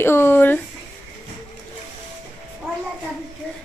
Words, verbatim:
Ul.